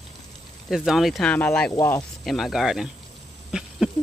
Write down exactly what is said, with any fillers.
This is the only time I like wasps in my garden.